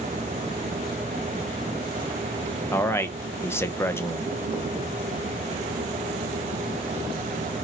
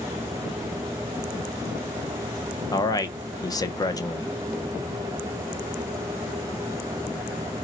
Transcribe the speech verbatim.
"All right," he said grudgingly.